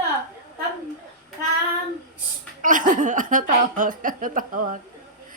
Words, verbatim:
Tam, tam. Ano tawag? Ano tawag?